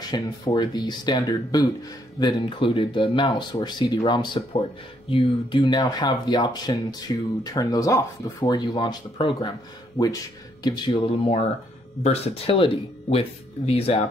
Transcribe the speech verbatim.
for the standard boot that included the mouse or C D ROM support. You do now have the option to turn those off before you launch the program, which gives you a little more versatility with these apps.